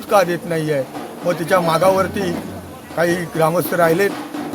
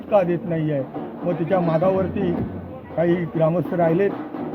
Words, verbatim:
का देत नाही आहे. व त्याच्या मागावरती काही ग्रामस्थ राहिलेत